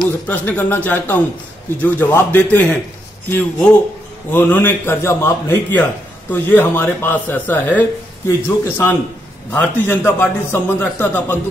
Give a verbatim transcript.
उनसे प्रश्न करना चाहता हूं कि जो जवाब देते हैं कि वो उन्होंने कर्जा माफ नहीं किया, तो ये हमारे पास ऐसा है कि जो किसान भारतीय जनता पार्टी से संबंध रखता था, परंतु